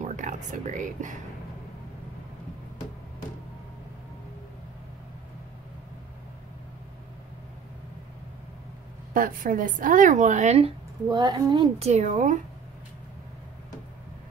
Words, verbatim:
work out so great. But for this other one, what I'm gonna do